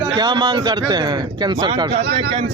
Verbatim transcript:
क्या मांग करते हैं कैंसर का?